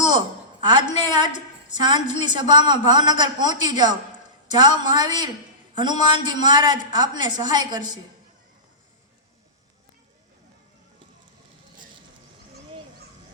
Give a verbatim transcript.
તો આજને આજ સાંજની સભામાં ભાવનગર પહોંચી જાઓ. જાઓ મહાવીર, હનુમાનજી મહારાજ આપને સહાય કરશે.